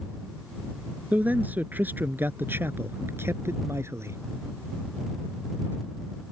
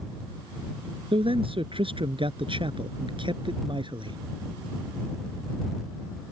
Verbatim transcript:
So then Sir Tristram got the chapel, and kept it mightily.